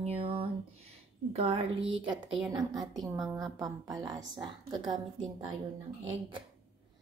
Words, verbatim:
onion, garlic, at ayan ang ating mga pampalasa. Gagamit din tayo ng egg.